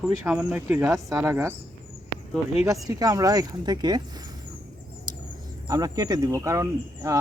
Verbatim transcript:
খুবই সামান্য একটি গাছ, চারা গাছ। তো এই গাছটিকে আমরা এখান থেকে আমরা কেটে দিব, কারণ